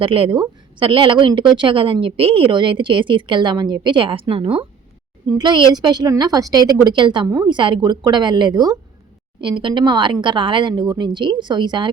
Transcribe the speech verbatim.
కుదరలేదు. సర్లే ఎలాగో ఇంటికి వచ్చా కదని చెప్పి ఈరోజు అయితే చేసి తీసుకెళ్దామని చెప్పి చేస్తున్నాను. ఇంట్లో ఏది స్పెషల్ ఉన్నా ఫస్ట్ అయితే గుడికి వెళ్తాము. ఈసారి గుడికి కూడా వెళ్ళలేదు, ఎందుకంటే మా వారు ఇంకా రాలేదండి ఊరి నుంచి. సో ఈసారి